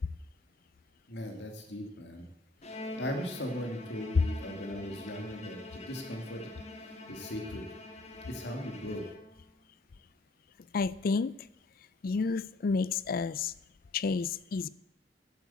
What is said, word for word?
Man, that's deep, man. I wish someone told me uh, when I was younger that the discomfort is sacred. It's how we grow. I think youth makes us chase easy